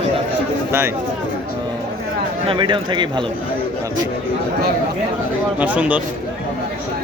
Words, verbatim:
তাই না, মিডিয়াম থেকেই ভালো, সুন্দর।